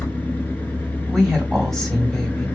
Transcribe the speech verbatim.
We had all seen Baby.